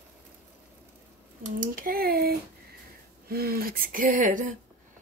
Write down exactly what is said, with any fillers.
Okay. Mm, looks good.